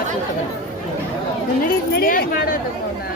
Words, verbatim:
ನಡಿ ನಡಿ ಮಾಡೋದು